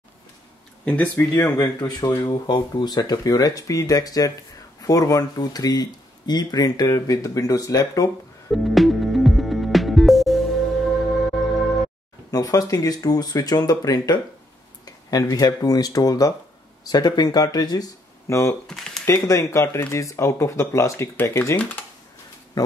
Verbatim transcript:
In this video I'm going to show you how to set up your H P DeskJet four one two three E printer with the Windows laptop. Now first thing is to switch on the printer, and we have to install the setup ink cartridges. Now take the ink cartridges out of the plastic packaging. Now